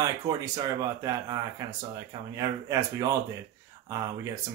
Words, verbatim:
Hi, Courtney. Sorry about that. Uh, I kind of saw that coming, as we all did. Uh, we get some